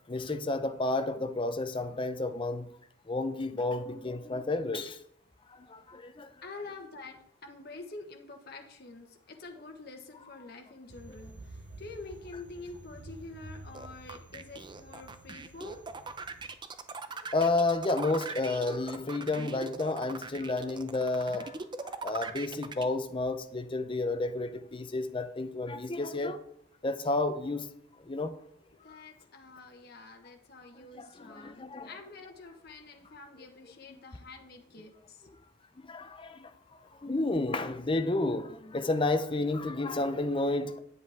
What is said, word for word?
Mistakes are the part of the process. Sometimes a month wonky ball becomes my favorite. I love that. Embracing imperfections. It's a good lesson for life in general. Do you make anything in particular or is it more free form? Uh, yeah, most uh, the freedom right now. I'm still learning the uh, basic balls, mugs, little de- decorative pieces. Nothing too ambitious yet. That's how you s- you know. That's uh yeah, that's how you start. I bet your friend and family appreciate the handmade gifts. Hmm, they do. It's a nice feeling to give something more